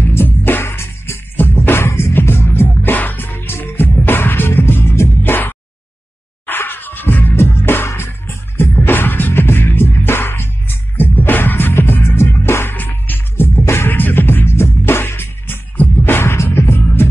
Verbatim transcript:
(no speech)